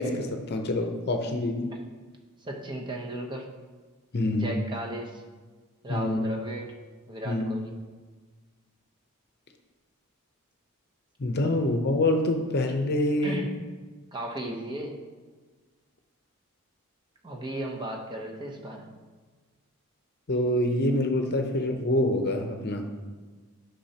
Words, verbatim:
Guess कर सकता हूँ, चलो ऑप्शन दीजिए। Sachin Tendulkar, Jack hmm. Kallis, Rahul hmm. Dravid, Virat hmm. Kohli. The wall तो पहले। काफी इजी है। अभी हम बात कर रहे थे इस बारे में। तो ये मेरे को लगता है फिर वो होगा अपना